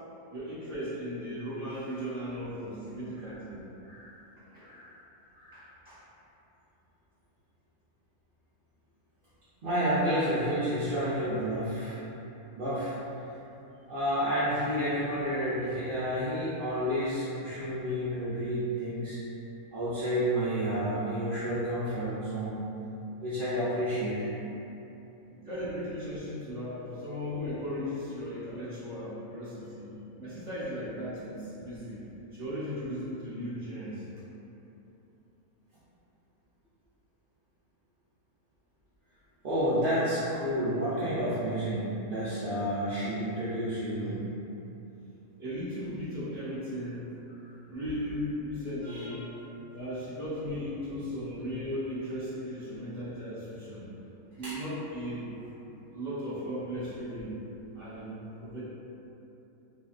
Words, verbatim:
Your interest in the Roman regional novel significantly. My uncle is a huge historical buff, buff, uh, and he recommended it. He, uh, he always pushed me to read things outside my uh, usual comfort zone, which I appreciate. That's a great relationship to have. Someone who encourages your intellectual curiosity. My sister is like that with music. She always introduces me to new gems. Oh, that's cool. What kind of music does uh, she introduce you to? A little bit of everything. Really, recently, uh, she got me into some real interesting instrumental jazz fusion. It's not a lot of complex rhythm and